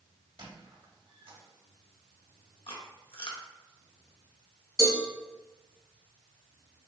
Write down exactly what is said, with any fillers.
(no speech)